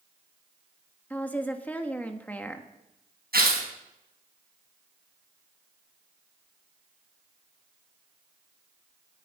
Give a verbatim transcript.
Causes a failure in prayer.